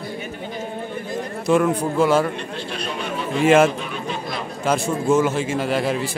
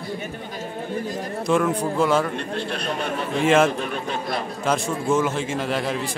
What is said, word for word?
তরুণ footballer Riyad তার shoot গোল হয় কিনা দেখার বিষয়।